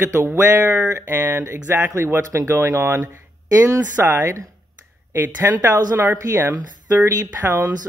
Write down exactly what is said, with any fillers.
at the where and exactly what's been going on inside a ten thousand R P M, thirty pounds